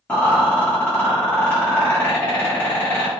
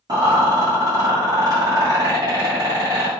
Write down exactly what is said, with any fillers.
(no speech)